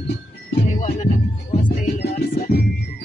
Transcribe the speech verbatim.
Iwan na lang po.